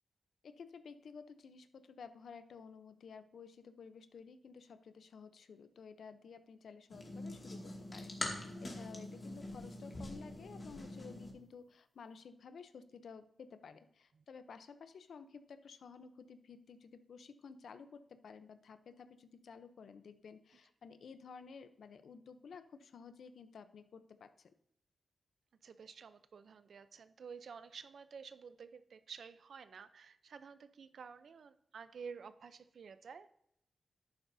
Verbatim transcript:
এক্ষেত্রে ব্যক্তিগত জিনিসপত্র ব্যবহার, একটা অনুমতি আর পরিচিত পরিবেশ তৈরি কিন্তু সবচাইতে সহজ শুরু। তো এটা দিয়ে আপনি চাইলে সহজভাবে শুরু করতে পারেন। এছাড়াও এতে কিন্তু খরচটাও কম লাগে এবং হচ্ছে রোগী কিন্তু মানসিকভাবে স্বস্তিটাও পেতে পারে। তবে পাশাপাশি সংক্ষিপ্ত একটা সহানুভূতি ভিত্তিক যদি প্রশিক্ষণ চালু করতে পারেন বা ধাপে, ধাপে যদি চালু করেন দেখবেন জি। মানে এই ধরনের মানে উদ্যোগগুলা খুব সহজেই কিন্তু আপনি করতে পারছেন। আচ্ছা, বেশ চমৎকার উদাহরণ দিয়েছেন। তো এই যে অনেক সময় তো এসব উদ্যোগে টেকসই হয় না। সাধারণত কি কারণে অ আগের অভ্যাসে ফিরে যায়?